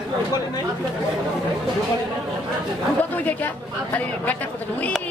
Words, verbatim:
Buka tuh aja, kali gatar foto dulu.